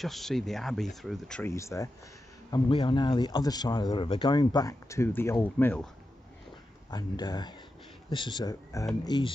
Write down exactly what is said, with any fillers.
just see the abbey through the trees there, and we are now the other side of the river going back to the old mill. And uh, this is a, an easy